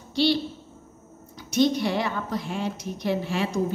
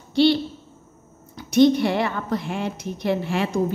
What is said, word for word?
कि ठीक है आप हैं, ठीक है हैं तो